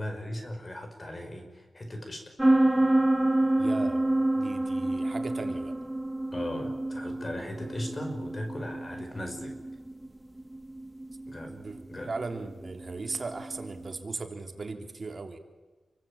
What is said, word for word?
بقى الهريسة أروح حاطط عليها إيه، حتة قشطة. ياه! دي دي حاجة تانية بقى. اه تحط عليها حتة قشطة وتاكل هتتمزج. ج- ج- فعلا الهريسة أحسن من البسبوسة بالنسبة لي بكتير قوي.